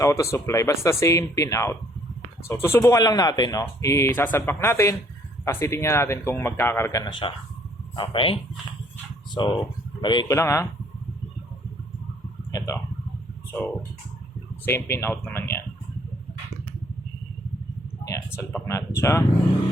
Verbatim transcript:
auto supply, basta same pin out. So susubukan lang natin, no? Isasalpak natin, tapos titingnan natin kung magkakarga na siya. Okay? So lagay ko lang, ha. Ito. So same pin out naman yan. Yan, salpak natin siya.